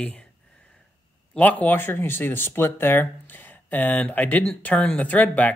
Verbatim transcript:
lock washer. You see the split there. And I didn't turn the thread back